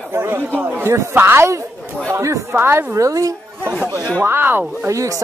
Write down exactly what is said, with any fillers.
You're five? You're five, really? Wow. Are you excited?